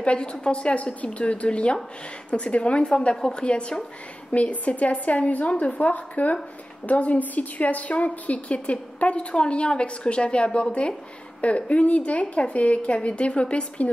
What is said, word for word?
Pas du tout pensé à ce type de, de lien, donc c'était vraiment une forme d'appropriation, mais c'était assez amusant de voir que dans une situation qui n'était pas du tout en lien avec ce que j'avais abordé, euh, une idée qu'avait qu'avait développée Spinoza